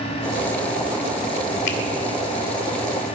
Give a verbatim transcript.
(no speech)